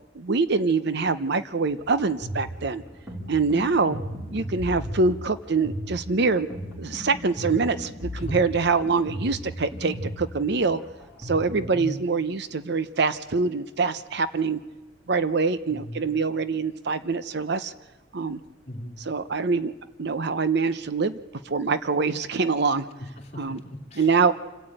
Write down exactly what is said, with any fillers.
We didn't even have microwave ovens back then. And now you can have food cooked in just mere seconds or minutes compared to how long it used to take to cook a meal. So everybody's more used to very fast food and fast happening right away, you know, get a meal ready in five minutes or less. Um, Mhm. so I don't even know how I managed to live before microwaves came along. Um, and now